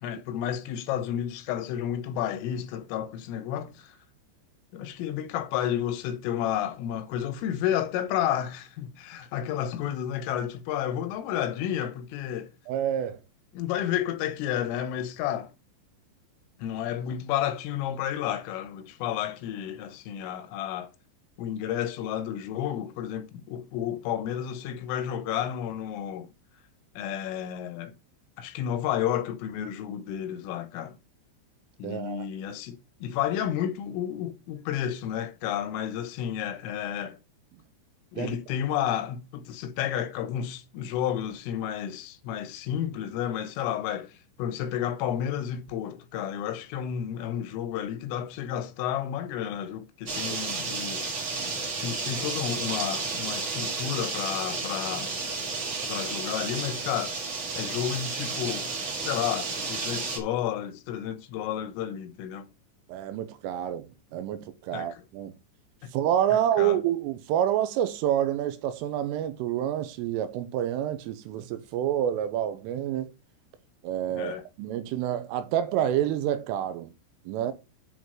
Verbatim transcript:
É, por mais que os Estados Unidos, os caras sejam muito bairristas e tal com esse negócio, eu acho que é bem capaz de você ter uma, uma coisa. Eu fui ver até para aquelas coisas, né, cara? Tipo, ah, eu vou dar uma olhadinha, porque É, vai ver quanto é que é, né? Mas, cara, não é muito baratinho não para ir lá, cara. Vou te falar que, assim, a, a, o ingresso lá do jogo, por exemplo, o, o Palmeiras eu sei que vai jogar no, no, é, acho que em Nova York é o primeiro jogo deles lá, cara. é, E assim, e varia muito o, o, o preço, né, cara? Mas assim, é, é, ele deve, tem uma. Puta, você pega alguns jogos assim mais, mais simples, né? Mas sei lá, vai. Para você pegar Palmeiras e Porto, cara, eu acho que é um, é um jogo ali que dá para você gastar uma grana, viu? Porque tem, um, um- tem, tem toda uma, uma estrutura para jogar ali, mas, cara, é jogo de tipo, sei lá, duzentos dólares, trezentos dólares ali, entendeu? é muito caro, é muito É, caro, ca- né? é Fora caro. o, o- fora o acessório, né? Estacionamento, lanche, acompanhante, se você for levar alguém, né? É, Realmente, né? Até para eles é caro, né?